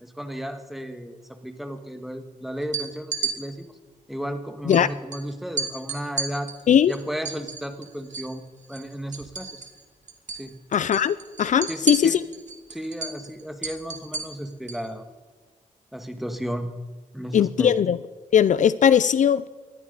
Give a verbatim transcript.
Es cuando ya se, se aplica lo que lo, la ley de pensiones que le decimos. Igual como, como es de ustedes, a una edad ¿sí? ya puedes solicitar tu pensión en, en esos casos. Sí. Ajá, ajá, sí, sí, sí. Sí, sí. sí así, así es más o menos este, la, la situación. Entiendo, entiendo. Es parecido